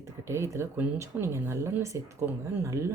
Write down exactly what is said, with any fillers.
சேர்த்துக்கிட்டே இதில் கொஞ்சம் நீங்கள் நல்லெண்ணெய் சேர்த்துக்கோங்க. நல்ல